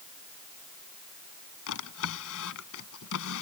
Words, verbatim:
(no speech)